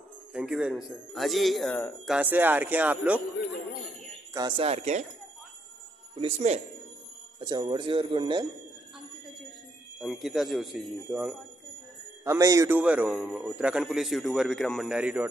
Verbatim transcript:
Thank you very much sir. हाँ जी, कहाँ से आ रखे हैं आप लोग? कहाँ से आ रखे हैं? पुलिस में? अच्छा, what's your good name? Ankita Joshi. Ankita Joshi ji. तो हाँ, मैं यूट्यूबर हूँ, Uttarakhand police YouTuber Vikram Bhandari dot